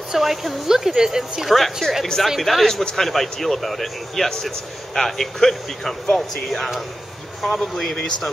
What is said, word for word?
So I can look at it and see the Correct. picture at exactly. the same time. Exactly. That is what's kind of ideal about it. And yes, it's uh, it could become faulty. Um, you probably, based on